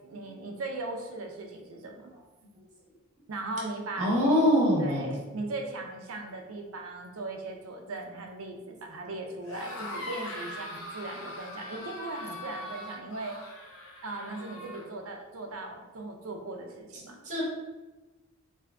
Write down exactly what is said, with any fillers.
你你最优势的事情是什么？然后你把哦，对你最强项的地方做一些佐证和例子，把它列出来，自己练习一下，很自然的分享，一定会很自然分享，因为啊、呃，那是你自己做到做到做做过的事情嘛。这